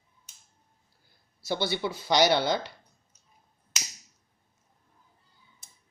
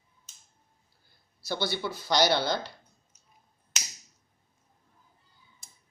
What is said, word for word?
Suppose you put fire alert,